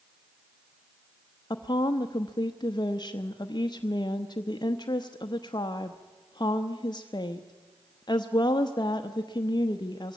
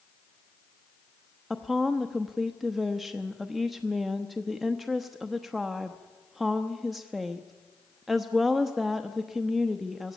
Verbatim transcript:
Upon the complete devotion of each man to the interest of the tribe hung his fate, as well as that of the community as